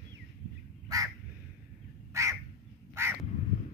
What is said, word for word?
(no speech)